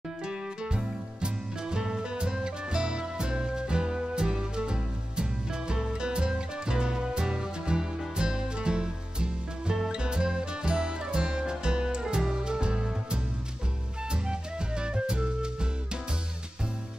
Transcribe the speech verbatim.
(no speech)